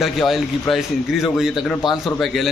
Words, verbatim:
की ऑयल की price increase हो गई है, तकरीबन पाँच सौ रुपये गैलन